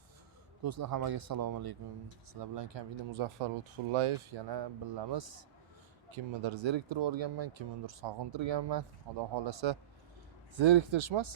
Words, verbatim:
Do'stlar, hammaga assalomu alaykum. Sizlar bilan Kamina Muzaffar Lutfullayev yana bilamiz. Kimnidir zeriktirib o'rganman, kimnidir sog'intirganman. Xudo xolasa zeriktirish emas,